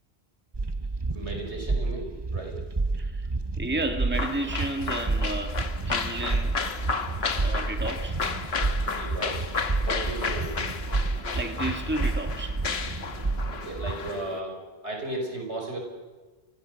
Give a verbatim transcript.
Meditation, you mean, right? Yes, the meditations and uh, channeling, uh, detox, like these two detox. Okay, like uh, I think it's impossible